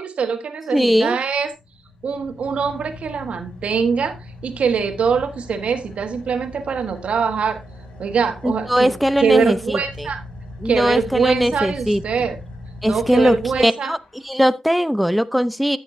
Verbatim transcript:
Usted lo que necesita Sí, es un, un hombre que la mantenga y que le dé todo lo que usted necesita simplemente para no trabajar. Oiga, oja- no es qué, que lo qué vergüenza, necesite, qué no es que lo vergüenza de necesite, usted, es ¿no? que Qué lo quiero vergüenza. y lo tengo, lo consigo.